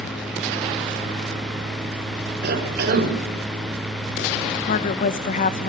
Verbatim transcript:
Margaret was perhaps